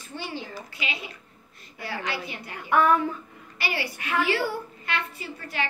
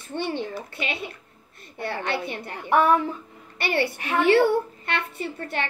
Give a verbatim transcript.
swing you, okay? Yeah, I, really I can't attack you. Um, anyways, how you have to protect